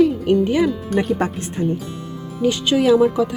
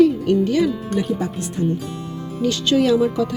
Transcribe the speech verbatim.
Indian নাকি পাকিস্তানি? নিশ্চয়ই আমার কথা